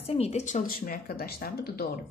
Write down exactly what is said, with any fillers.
mide çalışmıyor arkadaşlar. Bu da doğru.